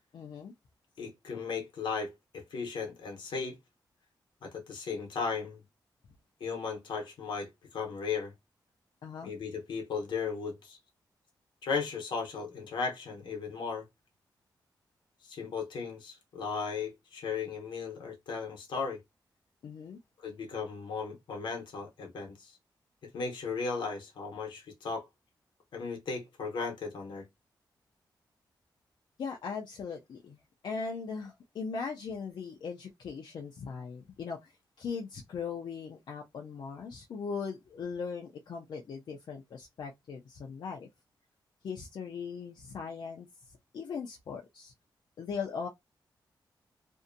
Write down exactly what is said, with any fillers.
Mm-hmm. It can make life efficient and safe, but at the same time, human touch might become rare. Uh-huh. Maybe the people there would treasure social interaction even more. Simple things like sharing a meal or telling a story Mm-hmm. could become mom- monumental events. It makes you realize how much we talk, I mean, we take for granted on Earth. Yeah, absolutely. And uh, imagine the education side. You know, kids growing up on Mars would learn a completely different perspectives on life, history, science, even sports. They'll